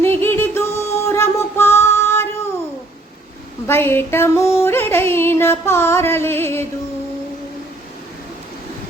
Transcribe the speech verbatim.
Ngidi దూరము పారు బయట మూరెడైన పారలేదు.